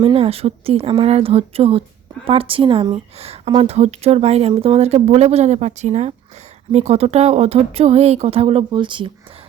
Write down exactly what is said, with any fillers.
আমি না সত্যি আমার আর ধৈর্য পারছি না, আমি আমার ধৈর্যর বাইরে, আমি তোমাদেরকে বলে বোঝাতে পারছি না আমি কতটা অধৈর্য হয়ে এই কথাগুলো বলছি।